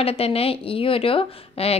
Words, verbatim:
അതുപോലെ തന്നെ ഈ ഒരു